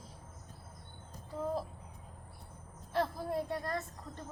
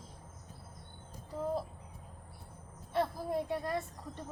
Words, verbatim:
তো এখন এটা গাছ ক্ষতি